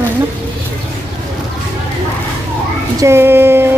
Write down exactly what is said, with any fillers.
जे